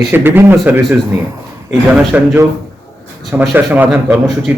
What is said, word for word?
দেশে বিভিন্ন সার্ভিসেস নিয়ে এই জনসংযোগ সমস্যা সমাধান কর্মসূচি